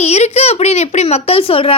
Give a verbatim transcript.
இருக்குது அப்படின்னு எப்படி மக்கள் சொல்கிறாங்க?